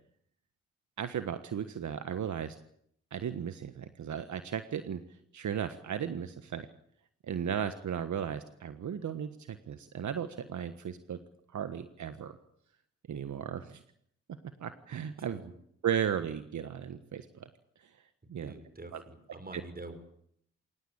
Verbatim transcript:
After about two weeks of that, I realized I didn't miss anything 'cause I I checked it, and sure enough, I didn't miss a thing. And now that's when I realized I really don't need to check this, and I don't check my Facebook hardly ever anymore. I rarely get on Facebook, you know, Yeah, definitely. I'm on you though.